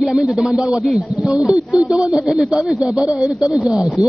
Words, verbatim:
Tranquilamente tomando algo aquí. No, estoy, estoy tomando acá en esta mesa, pará, en esta mesa. Si